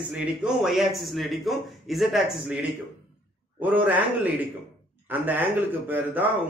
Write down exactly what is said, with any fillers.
இடிக்கும், y ஆக்சிஸ்ல இடிக்கும், z ஆக்சிஸ்ல இடிக்கும், ஒரு ஒரு ஆங்கிள் இடிக்கும். அந்த ஆங்கிளுக்கு பேரு தான்